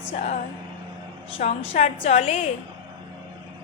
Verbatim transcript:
সংসার চলে।